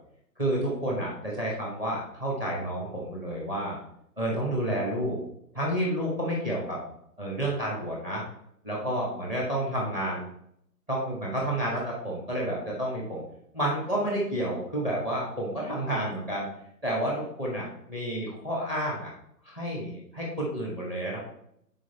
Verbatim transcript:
คือทุกคนน่ะจะใช้คำว่าเข้าใจน้องผมหมดเลยว่าเออต้องดูแลลูกทั้งที่ลูกก็ไม่เกี่ยวกับเอ่อเรื่องการบวชนะแล้วก็เหมือนจะต้องทำงานต้องเหมือนเขาทำงานแล้วตัดผมก็เลยแบบจะต้องมีผมมันก็ไม่ได้เกี่ยวคือแบบว่าผมก็ทำงานเหมือนกันแต่ว่าทุกคนน่ะมีข้ออ้างอะให้ให้คนอื่นหมดเลยอะ